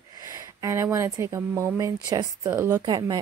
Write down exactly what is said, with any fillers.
And I want to take a moment just to look at my